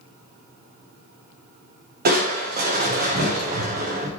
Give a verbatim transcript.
(no speech)